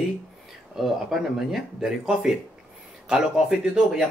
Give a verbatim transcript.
uh, apa namanya dari COVID. Kalau COVID itu yang